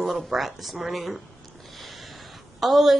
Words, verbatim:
Little brat this morning. All